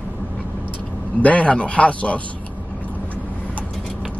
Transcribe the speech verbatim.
They ain't have no hot sauce.